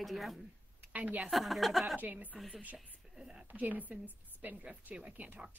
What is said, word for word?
idea. Um, and yes, wondered about Jameson's of uh, Jameson's Spindrift too. I can't talk